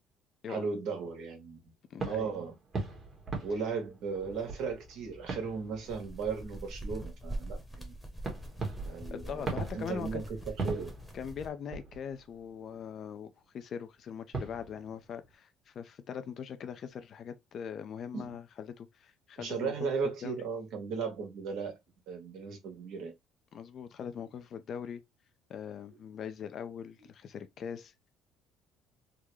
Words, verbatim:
يلا. علو الدهور يعني. ايوه. اه، ولعب لعب فرق كتير، اخرهم مثلا بايرن وبرشلونة، فلا يعني ال- اتضغط، وحتى كمان الانتر هو كان ممكن تاخده. كان بيلعب نهائي الكاس و- وخسر، وخسر الماتش اللي بعده. يعني هو ف... ف... في ثلاث ماتشات كده خسر حاجات مهمة خلته خلت شرايح موقفه في لعيبة كتير، الدوري. اه كان بيلعب بالبدلاء ب- بنسبة كبيرة يعني. مظبوط، خلت موقفه في الدوري آه، مبقاش زي الأول، خسر الكاس.